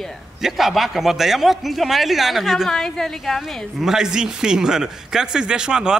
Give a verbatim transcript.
E acabar com a moto, daí a moto nunca mais ia ligar nunca na vida. Nunca mais ia ligar mesmo. Mas enfim, mano, quero que vocês deixem uma nota.